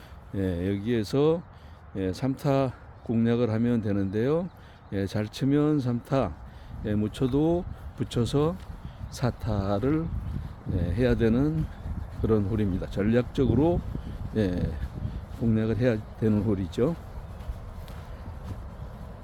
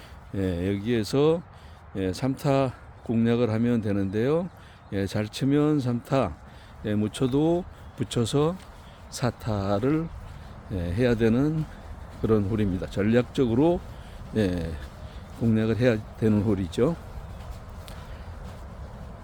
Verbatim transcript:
예, 여기에서 예, 삼 타 공략을 하면 되는데요. 예, 잘 치면 삼 타, 예, 못 쳐도 붙여서 사 타를 예, 해야 되는 그런 홀입니다. 전략적으로 예, 공략을 해야 되는 홀이죠.